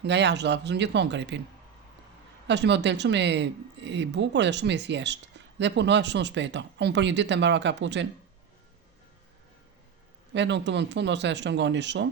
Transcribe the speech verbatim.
nga jashtë do afuzim gjithmonë gripin. Është një model shumë i, i bukur dhe shumë i thjeshtë dhe punohet shumë shpejto. Unë për një ditë e mbarova kapuçin. Vetëm këtu në fund ose shtrëngoni shumë.